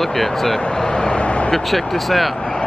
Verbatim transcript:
look at. So go check this out.